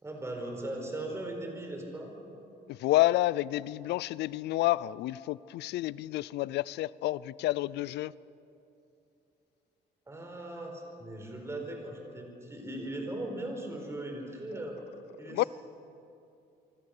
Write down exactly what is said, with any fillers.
Ah bah alors, ça- c'est un jeu avec des billes, n'est-ce pas? Voilà, avec des billes blanches et des billes noires, où il faut pousser les billes de son adversaire hors du cadre de jeu. Ah, c'est- mais je l'avais quand j'étais petit. Et il est vraiment bien ce jeu. Il est très, euh, il est, Moi,